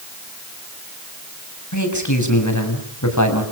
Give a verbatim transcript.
Pray excuse me, madame, replied Martin.